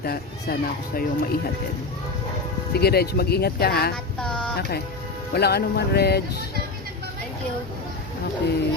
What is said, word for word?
Sana ako sa'yo maihatid. Sige, Reg, mag-ingat ka. Salamat ha. Po. Okay. Walang anuman, Reg. Thank you. Okay.